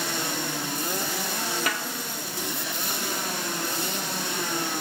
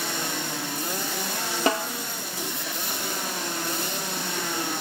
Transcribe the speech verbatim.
(no speech)